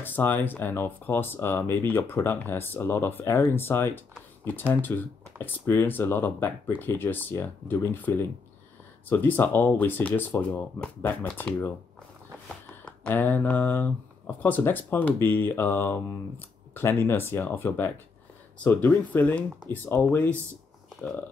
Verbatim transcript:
size, and of course uh, maybe your product has a lot of air inside, you tend to experience a lot of back breakages here during filling. So these are all wastages for your back material. And uh, of course the next point would be um, cleanliness here of your back. So during filling, it's always uh,